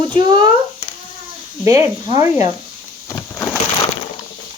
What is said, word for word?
Juju, babe, hurry up.